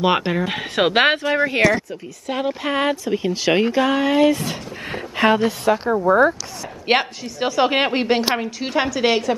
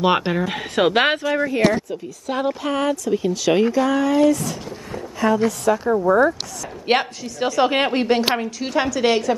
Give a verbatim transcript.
a lot better. So that's why we're here. Sophie's saddle pad, so we can show you guys how this sucker works. Yep, she's still soaking it. We've been coming two times a day except